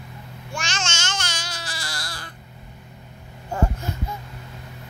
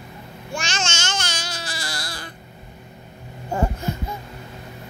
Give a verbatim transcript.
啦啦啦。